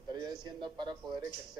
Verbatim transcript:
estaría diciendo para poder ejercer